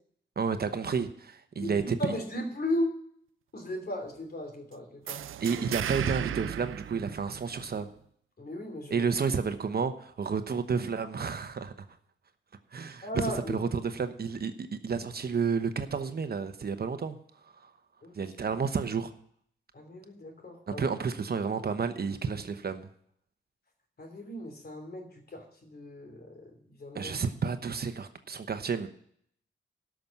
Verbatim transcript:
Ouais, t'as compris. Il a été Non, mais payé. je l'ai plus. Je l'ai pas, je l'ai pas, je l'ai pas, je l'ai pas. Et il n'a pas été invité aux flammes, du coup, il a fait un son sur ça. Mais oui, mais je Et le son, il connais. s'appelle comment? Retour de flamme. Le son Ah, s'appelle Retour de flamme. Il, il- il a sorti le, le quatorze mai, là. C'était il y a pas longtemps. Il y a ok. littéralement cinq jours. Ah, mais oui, d'accord. Un Ah, peu, en plus, le son est vraiment pas mal et il clash les flammes. ah, mais oui, mais c'est un mec du quartier de. euh, Il vient de Euh, Je sais Nancy. pas d'où c'est quar- son quartier, mais